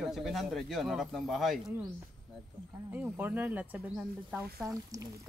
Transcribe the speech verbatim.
seven hundred yun, harap ng bahay. Ayun. Ayun, corner lot, seven hundred thousand.